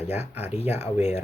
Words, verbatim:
ยะอริยะอเว